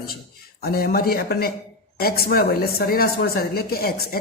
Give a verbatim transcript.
છે અને એમાંથી આપણને x બરાબર એટલે સરેરાશ વરસાદ એટલે કે x